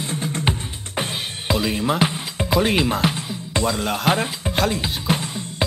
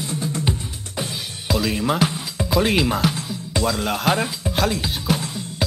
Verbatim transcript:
Colima, Colima, Guadalajara, Jalisco.